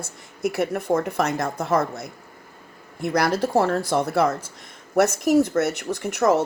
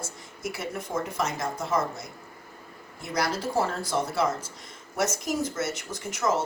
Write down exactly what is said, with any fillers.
he couldn't afford to find out the hard way. He rounded the corner and saw the guards. West Kingsbridge was controlled